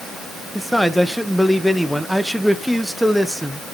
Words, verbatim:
Besides, I shouldn't believe anyone. I should refuse to listen.